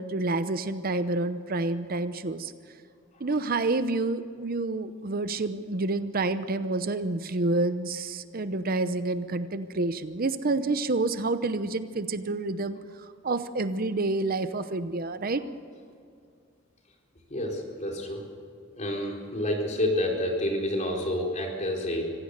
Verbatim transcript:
relaxation timer on prime time shows. You know, high view view worship during prime time also influence advertising and content creation. This culture shows how television fits into rhythm of everyday life of India, right? Yes, that's true. And like you said, that uh, television also act as a